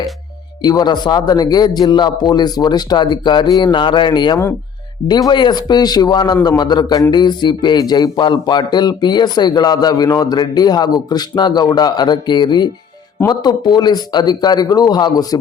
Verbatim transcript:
ಇವರ ಸಾಧನೆಗೆ ಜಿಲ್ಲಾ ಪೊಲೀಸ್ ವರಿಷ್ಠಾಧಿಕಾರಿ Narayan M, DYSP Shivananda ಮದರಕಂಡಿ, CPI Jaipal Patil, ಪಿಎಸ್ಐಗಳಾದ Vinod Reddy ಹಾಗೂ ಕೃಷ್ಣಗೌಡ ಅರಕೇರಿ ಮತ್ತು ಪೊಲೀಸ್ ಅಧಿಕಾರಿಗಳು ಹಾಗೂ